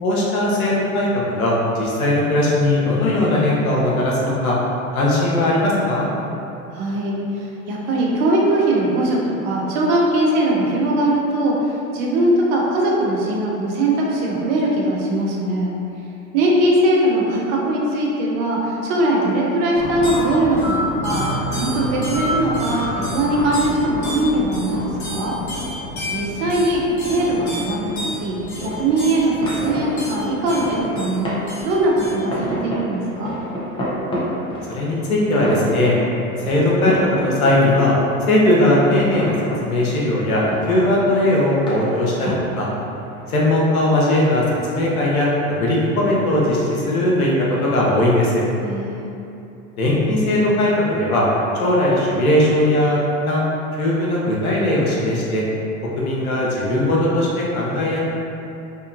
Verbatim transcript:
こうした生徒改革が実際の暮らしにどのような変化をもたらすのか、関心はありますか？はい。やっぱり教育費の補助とか奨学金制度が広がると、自分とか家族の進学の選択肢が増える気がしますね。年金制度の改革については、将来どれくらい負担が増えるのかとか、ちゃんと受け取れるのかって不安に感じる人も多いんではないですか？実際に制度が変わった時、国民への説明とか理解を得るためにどんな工夫がされているんですか？それについてはですね、制度改革の際には、政府が丁寧な説明資料や キューアンドエー を公表したりとか、専門家を交えた説明会やパブリックコメントを実施するといったことが多いんです。へえ。年金制度改革では、将来シミュレーションや負担、給付の具体例を示して、国民が自分事として考えや